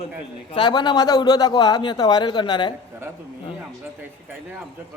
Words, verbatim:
साहेबांना माझा व्हिडिओ दाखवा, हा मी आता व्हायरल करणार आहे. करा तुम्ही, आमचा त्याशी काही नाही. आमचं